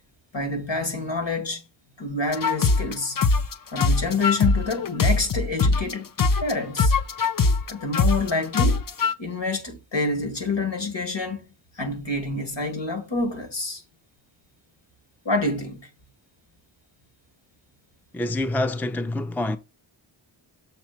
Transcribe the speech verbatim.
by the passing knowledge to value skills from the generation to the next educated parents the more likely invest there is a children education and creating a cycle of progress. What do you think? Yes, you have stated good point.